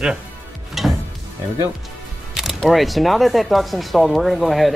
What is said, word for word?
Yeah. There we go. All right, so now that that duct's installed, we're gonna go ahead